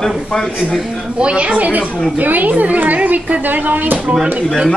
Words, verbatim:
Well, yeah, it, it really doesn't hurt because there's only four.